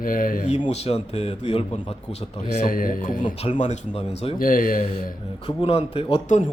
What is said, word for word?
예, 예. 이모 씨한테도 열 번 받고 오셨다고 했었고 예, 예, 예. 그분은 발만 해준다면서요? 예, 예, 예. 예, 그분한테 어떤